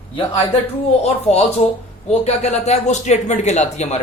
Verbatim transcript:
या either true और false हो, वो क्या कहलाता है, वो स्टेटमेंट कहलाती है हमारे